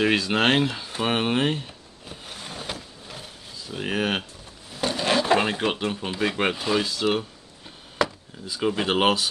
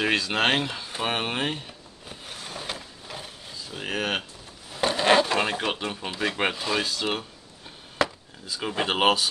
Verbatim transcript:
Series nine, finally. So yeah, finally got them from Big Bad Toy Store. And it's gonna be the last